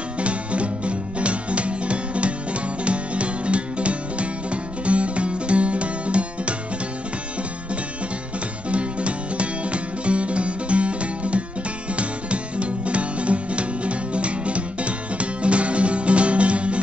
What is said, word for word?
(no speech)